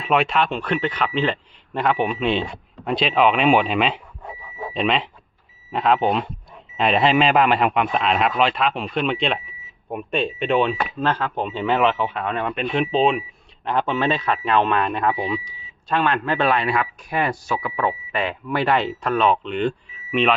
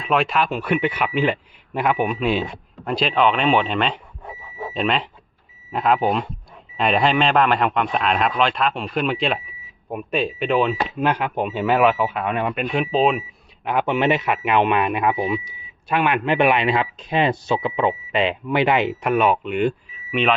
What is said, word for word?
รอยเท้าผมขึ้นไปขับนี่แหละนะครับผมนี่มันเช็ดออกได้หมดเห็นไหมเห็นไหมนะครับผมเดี๋ยวให้แม่บ้านมาทำความสะอาดครับรอยเท้าผมขึ้นเมื่อกี้แหละผมเตะไปโดนนะครับผมเห็นไหมรอยขาวๆเนี่ยมันเป็นพื้นปูนนะครับมันไม่ได้ขัดเงามานะครับผมช่างมันไม่เป็นไรนะครับแค่สกปรกแต่ไม่ได้ถลอกหรือมีรอย